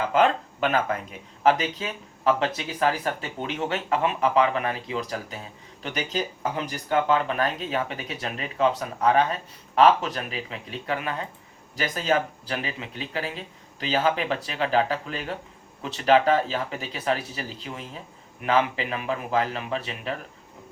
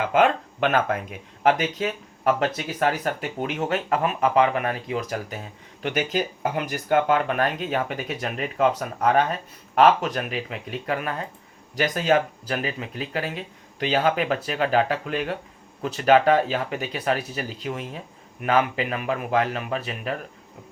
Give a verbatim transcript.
अपार बना पाएंगे। अब देखिए, अब बच्चे की सारी शर्तें पूरी हो गई। अब हम अपार बनाने की ओर चलते हैं। तो देखिए, अब हम जिसका अपार बनाएंगे, यहाँ पे देखिए जनरेट का ऑप्शन आ रहा है। आपको जनरेट में क्लिक करना है। जैसे ही आप जनरेट में क्लिक करेंगे तो यहाँ पे बच्चे का डाटा खुलेगा। कुछ डाटा यहाँ पे देखिए सारी चीज़ें लिखी हुई हैं, नाम, PAN number, mobile number, gender,